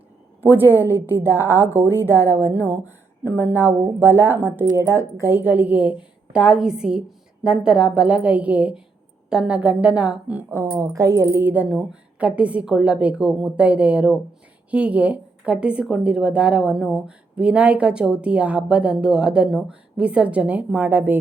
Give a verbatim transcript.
ಪೂಜೆಯಲ್ಲಿಟ್ಟಿದ್ದ ಆ ಗೌರಿ ದಾರವನ್ನು ನಾವು ಬಲ ಮತ್ತು ಎಡ ಕೈಗಳಿಗೆ ತಾಗಿಸಿ ನಂತರ ಬಲಗೈಗೆ ತನ್ನ ಗಂಡನ ಕೈಯಲ್ಲಿ ಇದನ್ನು ಕಟ್ಟಿಸಿಕೊಳ್ಳಬೇಕು ಮುತ್ತೈದೆಯರು. ಹೀಗೆ ಕಟ್ಟಿಸಿಕೊಂಡಿರುವ ದಾರವನ್ನು ವಿನಾಯಕ ಚೌತಿಯ ಹಬ್ಬದಂದು ಅದನ್ನು ವಿಸರ್ಜನೆ ಮಾಡಬೇಕು.